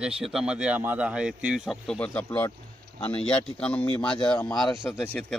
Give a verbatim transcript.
या शेतामध्ये माझा हा तेवीस ऑक्टोबरचा प्लॉट आणि या ठिकाणी मी माझ्या महाराष्ट्राच्या शेतकऱ्या